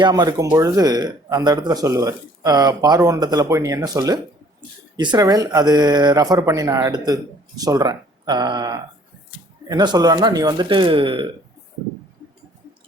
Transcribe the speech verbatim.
செய்யாமல் இருக்கும் பொழுது அந்த இடத்துல சொல்லுவார், பார்வோனிடத்தில் போய் நீ என்ன சொல்லு, இஸ்ரவேல் அது ரெஃபர் பண்ணி நான் எடுத்து சொல்கிறேன். என்ன சொல்லுவேன்னா, நீ வந்துட்டு